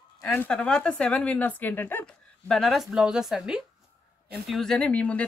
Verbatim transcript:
And తర్వాత seven విన్నర్స్కి ఏంటంటే Banaras blouses అండి. నేను ట్యూస్డేనే మీ ముందే